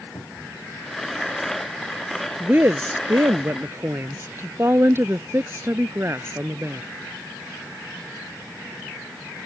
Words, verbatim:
Whiz, in went the coins, to fall into the thick stubby grass on the bed.